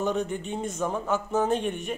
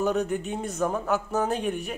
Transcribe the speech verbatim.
dediğimiz zaman aklına ne gelecek?